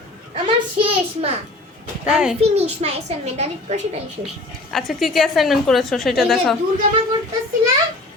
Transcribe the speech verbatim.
আমার শেষ মা, তাই ফিনিশ মাই অ্যাসাইনমেন্ট, আরেকটু করে সেটা শেষ। আচ্ছা কি কি অ্যাসাইনমেন্ট করেছো সেটা দেখাও। দুর্গা মা করতেছিলাম,